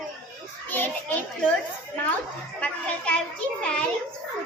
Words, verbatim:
It includes mouth, buccal cavity, pharynx,